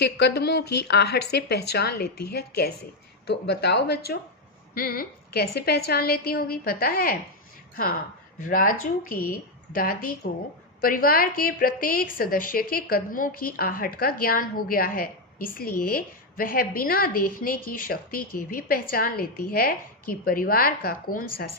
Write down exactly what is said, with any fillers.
के कदमों की आहट से पहचान लेती है कैसे? तो बताओ बच्चों, हम्म कैसे पहचान लेती होगी, पता है? हाँ, राजू की दादी को परिवार के प्रत्येक सदस्य के कदमों की आहट का ज्ञान हो गया है, इसलिए वह बिना देखने की शक्ति के भी पहचान लेती है कि परिवार का कौन सा